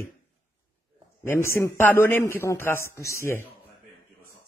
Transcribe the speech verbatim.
Même si me pardonne, qui contraste poussière.